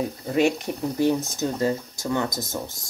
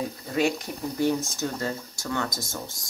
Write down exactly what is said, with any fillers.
red kidney beans to the tomato sauce.